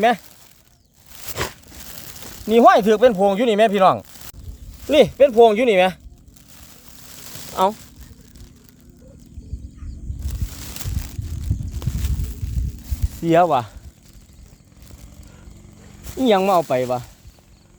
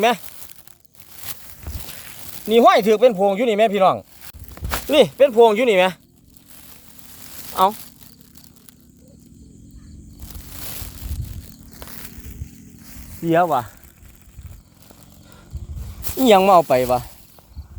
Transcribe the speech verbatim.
แม่นี่ห้อยถือเป็นพวงอยู่นี่แม่พี่น้องนี่เป็นพวงอยู่นี่แม่เอาเสียวะอีหยังมาเอาไปวะ